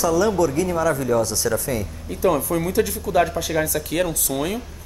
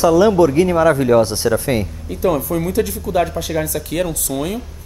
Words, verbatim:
Essa Lamborghini maravilhosa, Serafim. Então, foi muita dificuldade para chegar nisso aqui, era um sonho.